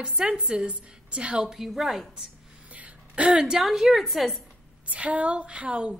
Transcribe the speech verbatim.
senses to help you write. Down here it says, tell how